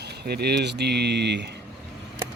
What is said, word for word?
It is the